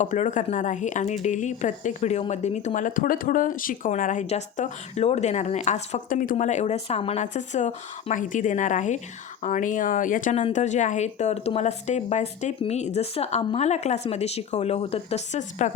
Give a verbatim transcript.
Upload करणार आहे आणि डेली प्रत्येक व्हिडिओमध्ये मी तुम्हाला थोडं थोडं शिकवणार आहे, जास्त लोड देणार नाही. आज फक्त मी तुम्हाला एवढ्या सामानाचंच माहिती देणार आहे आणि याच्यानंतर जे आहे तर तुम्हाला स्टेप बाय स्टेप मी जसं आम्हाला क्लासमध्ये शिकवलं होतं तसंच प्रकार